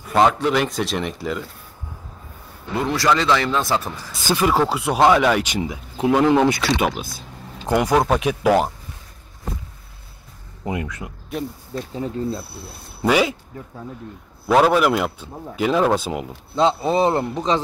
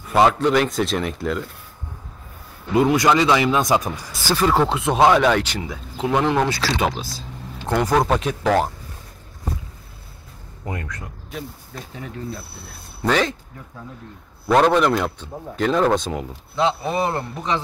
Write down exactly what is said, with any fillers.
Farklı renk seçenekleri. Durmuş Ali dayımdan satılık. Sıfır kokusu hala içinde. Kullanılmamış kül tablası. Konfor paket Doğan. O neymiş lan? Dört tane düğün yaptı de. Ne? Dört tane düğün. Bu arabayla mı yaptın? Vallahi. Gelin arabası mı oldun? La oğlum bu gaz